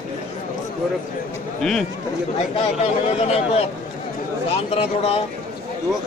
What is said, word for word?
ऐका ऐका शांत राहा थोडा.